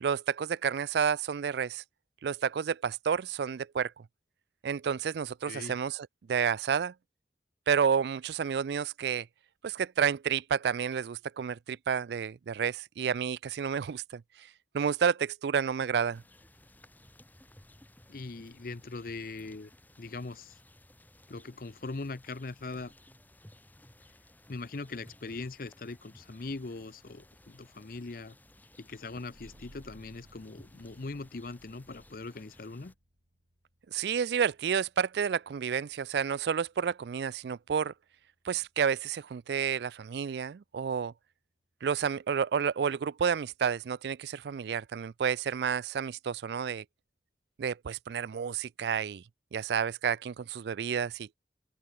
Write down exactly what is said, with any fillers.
Los tacos de carne asada son de res, los tacos de pastor son de puerco. Entonces, nosotros Okey. hacemos de asada, pero muchos amigos míos que, pues, que traen tripa, también les gusta comer tripa de de res, y a mí casi no me gusta. No me gusta la textura, no me agrada. Y dentro de, digamos, lo que conforma una carne asada me imagino que la experiencia de estar ahí con tus amigos, o con tu familia, y que se haga una fiestita también es como mu muy motivante, ¿no?, para poder organizar una. Sí, es divertido, es parte de la convivencia, o sea, no solo es por la comida, sino por, pues, que a veces se junte la familia, o los ami o lo o lo o el grupo de amistades, no tiene que ser familiar, también puede ser más amistoso, ¿no?, de de, pues, poner música y ya sabes, cada quien con sus bebidas y